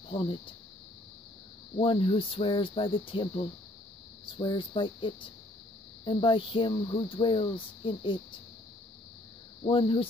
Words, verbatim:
upon it. One who swears by the temple, swears by it, and by him who dwells in it. One who